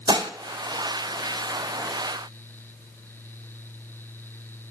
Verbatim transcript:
(no speech)